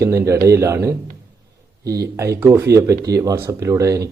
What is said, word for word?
ിന്റെ ഇടയിലാണ് ഈ ഐ കോഫിയെ പറ്റി വാട്സപ്പിലൂടെ എനിക്ക്